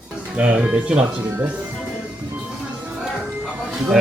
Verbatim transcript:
야, 여기 맥주 맛집인데?